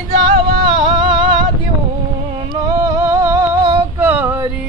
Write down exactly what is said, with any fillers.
જવા દ્યું નો કરી